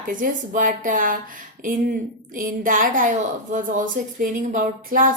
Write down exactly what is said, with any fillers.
packages, but uh, in in that I was also explaining about class